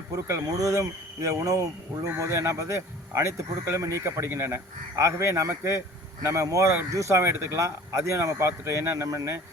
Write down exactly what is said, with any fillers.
புழுக்கள் முழுவதும் இந்த உணவு உள்ளும்போது என்ன பண்ணுது, அனைத்து புழுக்களும் நீக்கப்படுகின்றன. ஆகவே நமக்கு நம்ம மோர் ஜூஸாகவும் எடுத்துக்கலாம். அதையும் நம்ம பார்த்துட்டோம் என்ன நம்மன்னு.